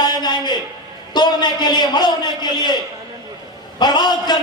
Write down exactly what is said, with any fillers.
जाएंगे, तोड़ने के लिए, मरोड़ने के लिए, बर्बाद करने